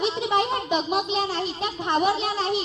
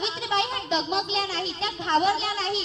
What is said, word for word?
सावित्रीबाई ह्या डगमगल्या नाही, त्या घाबरल्या नाही.